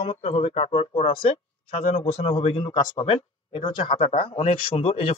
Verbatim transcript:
চমৎকার ভাবে কাটওয়ার্ক করা আছে, সাজানো গোছানো ভাবে কিন্তু কাজ পাবেন। এটা হচ্ছে হাতাটা, অনেক সুন্দর। এই যে